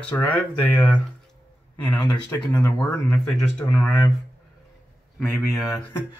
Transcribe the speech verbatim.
arrive, they, uh, you know, they're sticking to their word, and if they just don't arrive, maybe, uh,